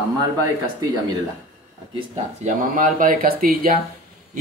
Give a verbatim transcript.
Malva de Castilla, mírela. Aquí está. Se llama Malva de Castilla.